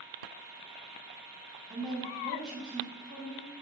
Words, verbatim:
And then what you keep